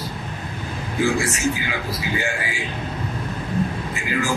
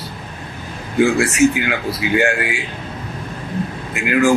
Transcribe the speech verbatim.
Yo creo que sí tiene la posibilidad de tener una